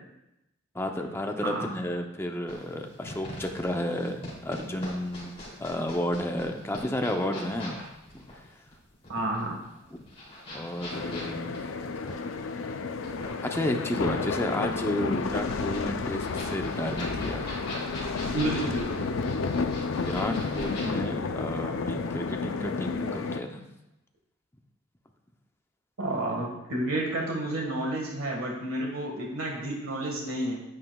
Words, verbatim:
भारत रत्न है, फिर अशोक चक्र है, अर्जुन अवार्ड है, काफ़ी सारे अवार्ड हैं। हाँ। और अच्छा एक चीज़ हुआ, जैसे आज विराट कोहली ने से रिटायरमेंट किया। विराट कोहली ने अपनी क्रिकेटिंग का टीम कब किया था? क्रिकेट का तो मुझे नॉलेज है, बट मेरे को इतना डीप नॉलेज नहीं है।